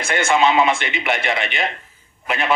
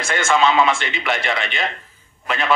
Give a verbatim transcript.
Saya sama Mas Edi belajar aja. Banyak